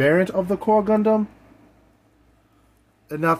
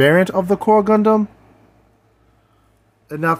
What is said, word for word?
variant of the Core Gundam. And now